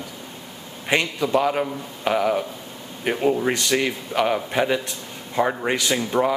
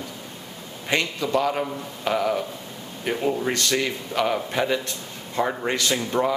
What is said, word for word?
paint the bottom. Uh, it will receive uh, Pettit hard racing bronze.